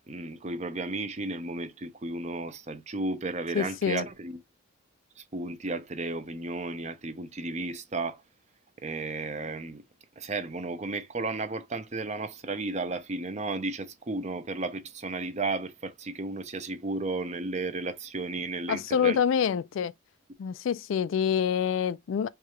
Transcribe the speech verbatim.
mh, con i propri amici nel momento in cui uno sta giù, per avere Sì, anche sì. altri spunti, altre opinioni, altri punti di vista. ehm, Servono come colonna portante della nostra vita alla fine, no? Di ciascuno per la personalità, per far sì che uno sia sicuro nelle relazioni, nell'interrelazione. Assolutamente. Eh, Sì, sì, di... m-